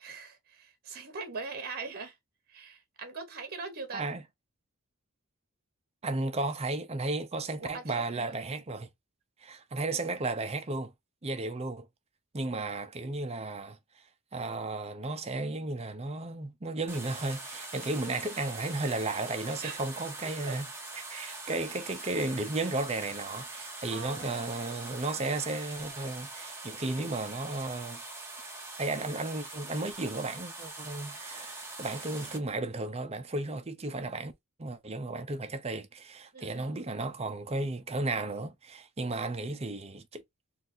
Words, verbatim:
Sáng tác bởi A I hả? Anh có thấy cái đó chưa ta? À, anh có thấy, anh thấy có sáng Ủa, tác anh thấy bài lời bài hát rồi. Anh thấy nó sáng tác lời bài hát luôn, giai điệu luôn, nhưng mà kiểu như là ờ, nó sẽ giống như là nó nó giống như nó hơi, em kiểu mình ăn thức ăn mà thấy nó hơi là lạ, tại vì nó sẽ không có cái ờ, cái cái cái cái điểm nhấn rõ ràng này nọ. Tại vì nó ờ, nó sẽ sẽ ờ, nhiều khi nếu mà nó ờ, Ê, anh anh anh anh mới dùng cái bản cái bản thương, thương mại bình thường thôi, bản free thôi, chứ chưa phải là bản mà giống như bản thương mại trả tiền. Thì anh không biết là nó còn cái cỡ nào nữa, nhưng mà anh nghĩ thì ch-